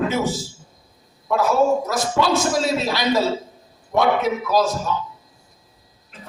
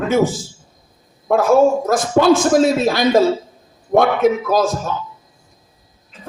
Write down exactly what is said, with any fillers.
produce, but how responsibly we handle what can cause harm.